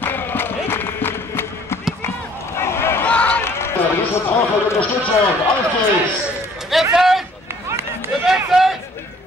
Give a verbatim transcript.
Diese braucht Unterstützung. Auf geht's. Wechseln! Gewechselt!